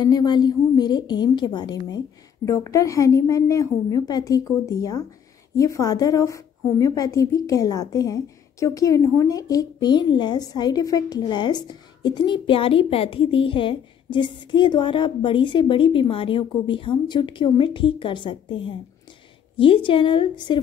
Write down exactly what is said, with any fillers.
करने वाली हूँ मेरे एम के बारे में। डॉक्टर हैनीमैन ने होम्योपैथी को दिया, ये फादर ऑफ होम्योपैथी भी कहलाते हैं क्योंकि इन्होंने एक पेनलेस, साइड इफ़ेक्ट लेस इतनी प्यारी पैथी दी है जिसके द्वारा बड़ी से बड़ी बीमारियों को भी हम चुटकियों में ठीक कर सकते हैं। ये चैनल सिर्फ